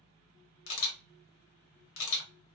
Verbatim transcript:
(no speech)